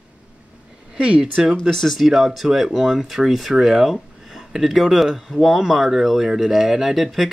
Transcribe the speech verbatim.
Hey YouTube, this is D Dog two eight one three three zero. I did go to Walmart earlier today and I did pick